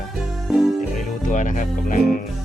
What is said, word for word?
ยังไม่รู้ตัวนะครับกำลัง